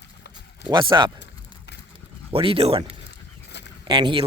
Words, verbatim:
What's up? What are you doing? And he